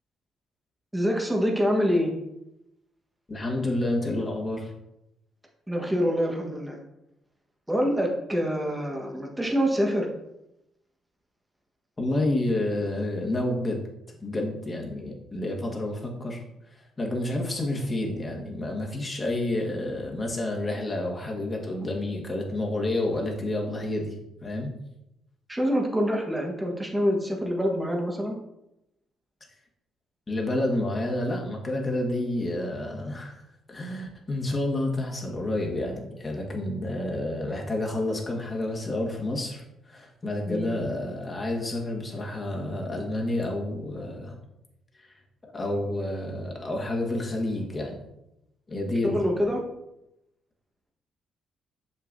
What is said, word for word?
ازيك يا صديقي؟ عامل ايه؟ الحمد لله، انت ايه الاخبار؟ انا بخير والله الحمد لله. بقول لك آه، ما انتش ناوي تسافر؟ والله آه، ناوي بجد. بجد يعني ليا فتره بفكر، لكن مش عارف اسافر فين. يعني ما ما فيش اي آه، مثلا رحله او حاجه جت قدامي كانت مغريه وقالت لي يلا هي دي، فاهم؟ مش لازم تكون رحلة، انت ما انتش ناوي تسافر لبلد معينة مثلا؟ لبلد معينه، لا، ما كده كده دي آه، ان شاء الله تحصل قريب يعني. لكن آه، محتاج اخلص كام حاجه بس الاول في مصر. بعد كده مم. آه، عايز اسافر بصراحه المانيا او او او حاجه في الخليج يعني. هي دي شغل دي وكده؟